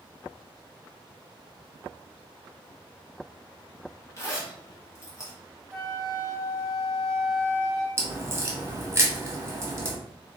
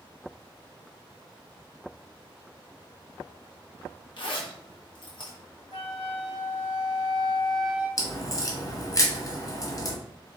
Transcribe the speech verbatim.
(no speech)